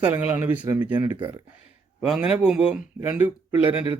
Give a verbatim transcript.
സ്ഥലങ്ങളാണ് വിശ്രമിക്കാൻ എടുക്കാറ്. അപ്പോൾ അങ്ങനെ പോകുമ്പോൾ രണ്ട് പിള്ളേർ എൻ്റെ അടുത്ത്